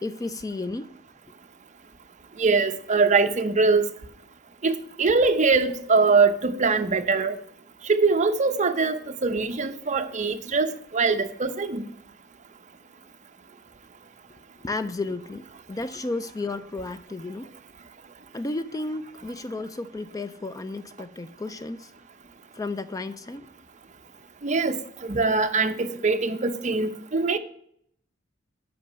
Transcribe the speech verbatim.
if we see any. Yes, uh, rising risk. It really helps uh, to plan better. Should we also suggest the solutions for each risk while discussing? Absolutely. That shows we are proactive, you know. Uh, Do you think we should also prepare for unexpected questions from the client side? Yes, the anticipating questions will make